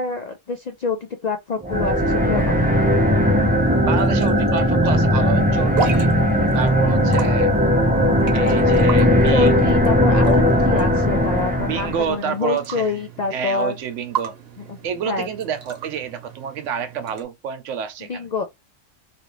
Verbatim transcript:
দেশের যে OTT platform গুলো আছে সেগুলো বাংলাদেশে ওটিটি প্ল্যাটফর্ম তো আছে ভালো চলতি তারপর হচ্ছে এই যে চলতি তারপর আরো কি আছে তারা বিঙ্গো তারপর হচ্ছে হ্যাঁ ওই যে বিঙ্গো এগুলোতে কিন্তু দেখো এই যে দেখো তোমাকে কিন্তু আরেকটা ভালো পয়েন্ট চলে আসছে এখানে বিঙ্গো